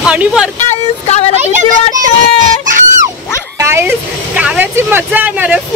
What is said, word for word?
आणि वरती काव्याला भीती वाटते. काव्याची मजा येणार आहे.